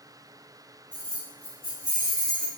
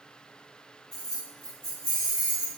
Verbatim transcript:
(no speech)